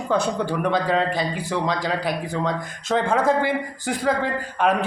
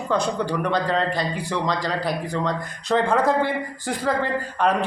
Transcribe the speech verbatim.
অসংখ্য ধন্যবাদ জানাই, থ্যাংক ইউ সো মাচ জানাই, থ্যাংক ইউ সো মাচ। সবাই ভালো থাকবেন, সুস্থ থাকবেন। আর আমি